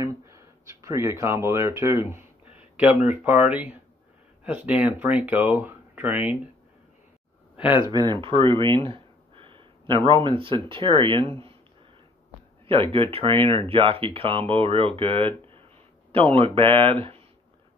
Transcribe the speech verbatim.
It's a pretty good combo there too. Governor's Party. That's Dan Franco, trained. Has been improving. Now Roman Centurion. He's got a good trainer and jockey combo, real good. Don't look bad.